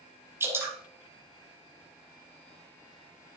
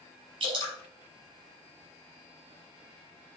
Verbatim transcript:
(no speech)